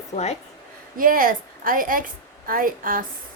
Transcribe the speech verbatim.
flag? Yes, I ex I asked